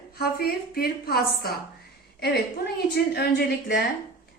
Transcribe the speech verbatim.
hafif bir pasta. Evet, bunun için öncelikle